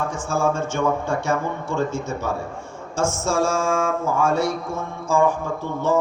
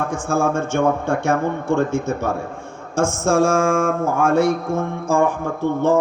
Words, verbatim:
তাকে সালামের জবাবটা কেমন করে দিতে পারে? আসসালামু আলাইকুম ওয়া রাহমাতুল্লাহ।